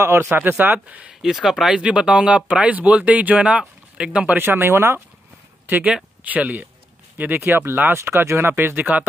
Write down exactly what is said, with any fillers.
और साथ ही साथ इसका प्राइस भी बताऊंगा। प्राइस बोलते ही जो है ना एकदम परेशान नहीं होना, ठीक है। चलिए ये देखिए आप लास्ट का जो है ना पेज दिखाता